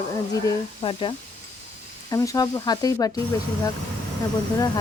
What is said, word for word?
জিরে বাটা আমি সব হাতেই বাটি, বেশিরভাগ বন্ধুরা